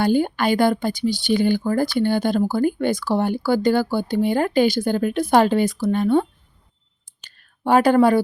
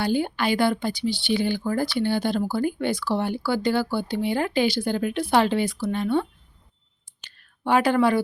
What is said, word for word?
ఐదారు పచ్చిమిర్చి చీలికలు కూడా చిన్నగా తరుముకొని వేసుకోవాలి. కొద్దిగా కొత్తిమీర, టేస్ట్ సరిపడేట్టు సాల్ట్ వేసుకున్నాను. వాటర్ మరుగు